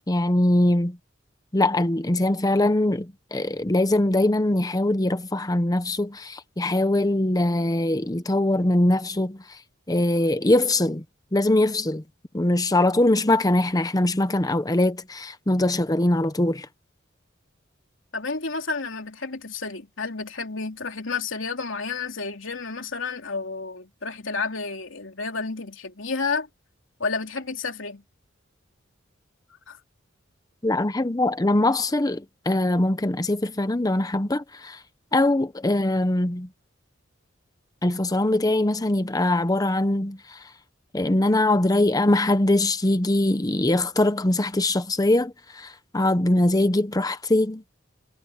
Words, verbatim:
يعني لا، الإنسان فعلا آه، لازم دايما يحاول يرفه عن نفسه، يحاول آه، يطور من نفسه، آه، يفصل. لازم يفصل، مش على طول، مش مكنة، احنا احنا مش مكن أو آلات نفضل شغالين على طول. طب انتي مثلا لما بتحبي تفصلي، هل بتحبي تروحي تمارسي رياضة معينة زي الجيم مثلا، او تروحي تلعبي الرياضة اللي انتي بتحبيها، ولا بتحبي تسافري؟ لا، بحب لما أفصل آه، ممكن أسافر فعلا لو أنا حابة، أو آم، الفصلان بتاعي مثلا يبقى عبارة عن ان انا اقعد رايقه، محدش يجي يخترق مساحتي الشخصيه، اقعد بمزاجي براحتي،